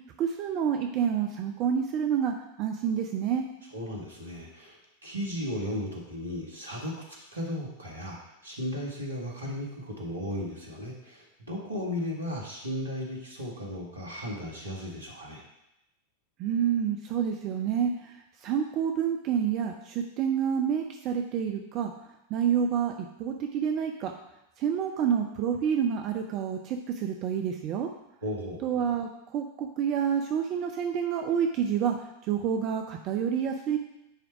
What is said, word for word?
複数の意見を参考にするのが安心ですね。そうなんですね。記事を読むときに査読付きかどうかや信頼性が分かりにくいことも多いんですよね。どこを見れば信頼できそうかどうか判断しやすいでしょうかね。うーん、そうですよね。参考文献や出典が明記されているか、内容が一方的でないか、専門家のプロフィールがあるかをチェックするといいですよ。ほうほう。あとは広告や商品の宣伝が多い記事は情報が偏りやすい